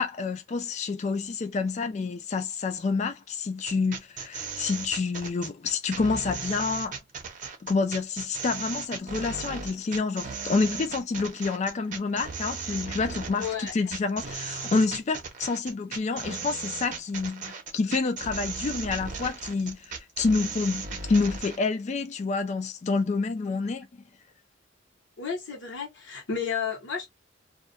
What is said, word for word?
Ah, heu, je pense chez toi aussi c'est comme ça, mais ça ça se remarque si tu si tu re si tu commences à bien comment dire? Si si tu as vraiment cette relation avec les clients, genre, on est très sensible aux clients. Là, comme je remarque, hein, tu tu vois, tu remarques toutes Ouais. les différences. On est super sensible aux clients et je pense c'est ça qui qui fait notre travail dur, mais à la fois qui qui nous font qui nous fait élever, tu vois, dans ce dans le domaine où on est. Ouais, c'est vrai, mais heu, moi, j